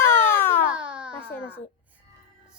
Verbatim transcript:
Masih masih.